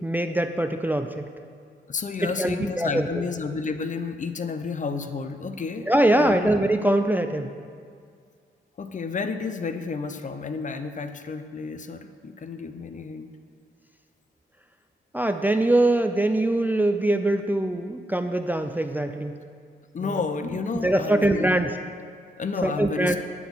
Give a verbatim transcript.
make that particular object. So you It are can saying be the part of cycling it. is available in each and every household. Okay. Yeah, yeah, it has very countless items. Okay, where it is very famous from? Any manufacturer place, or you can give me any hint? Ah, then you then you'll be able to come with the answer exactly. No, you know, There are I'm certain very, brands, uh, no, I'm certain very, brands.